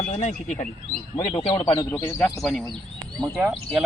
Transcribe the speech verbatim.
नाही किती खाली म्हणजे डोक्यावर पाणी होतं, डोक्याचं जास्त पाणी म्हणजे मग त्या याला